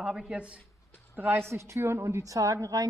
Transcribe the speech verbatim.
Da habe ich jetzt dreißig Türen und die Zagen rein.